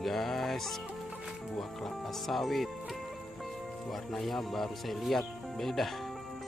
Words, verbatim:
Guys, buah kelapa sawit warnanya baru saya lihat beda.